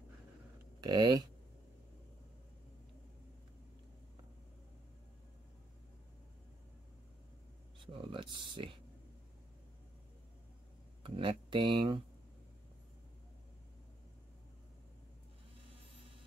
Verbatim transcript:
Oke. So let's see. Connecting.